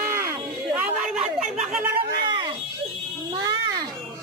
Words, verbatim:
আমার বাচ্চার পাখা লড়ো না মা।